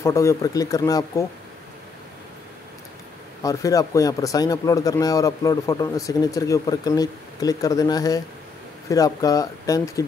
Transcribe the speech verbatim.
Photo के ऊपर click करना है आपको और फिर आपको यहाँ पर साइन अपलोड करना है और अपलोड फ़ोटो सिग्नेचर के ऊपर क्लिक क्लिक कर देना है। फिर आपका टेंथ की